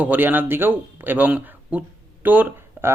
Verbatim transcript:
হরিয়ানার দিকেও এবং উত্তর